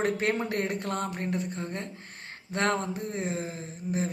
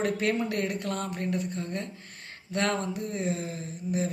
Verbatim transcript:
payment எடுக்கலாம் அப்படின்றதுக்காக தான் வந்து இந்த